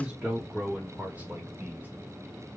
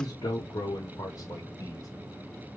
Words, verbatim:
Trees don't grow in parts like these.